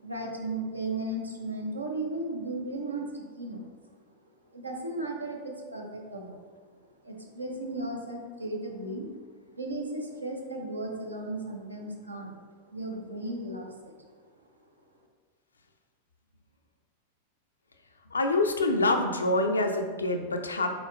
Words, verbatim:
writing, playing an instrument, or even doodling on sticky notes. It doesn't matter if it's perfect or not. Expressing yourself creatively releases stress that words alone sometimes can't. Your brain loves it. I used to love drawing as a kid, but have